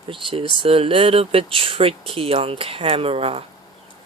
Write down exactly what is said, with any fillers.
which is a little bit tricky on camera.